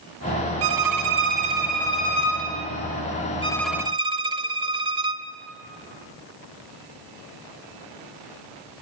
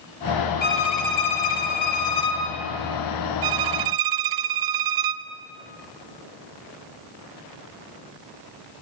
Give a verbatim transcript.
(no speech)